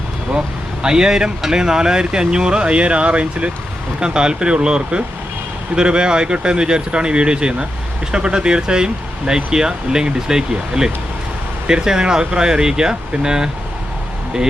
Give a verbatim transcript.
അപ്പോൾ അയ്യായിരം അല്ലെങ്കിൽ നാലായിരത്തി അഞ്ഞൂറ് അയ്യായിരം ആ റേഞ്ചിൽ എടുക്കാൻ താല്പര്യമുള്ളവർക്ക് ഇതൊരു ഉപയോഗം ആയിക്കോട്ടെ എന്ന് വിചാരിച്ചിട്ടാണ് ഈ വീഡിയോ ചെയ്യുന്നത്. ഇഷ്ടപ്പെട്ട തീർച്ചയായും ലൈക്ക് ചെയ്യുക, ഇല്ലെങ്കിൽ ഡിസ്ലൈക്ക് ചെയ്യുക അല്ലേ. തീർച്ചയായും നിങ്ങളുടെ അഭിപ്രായം അറിയിക്കുക. പിന്നെ